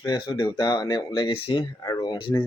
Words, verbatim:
লৈ আছোঁ দেউতা মানে ওলাই গৈছে আৰু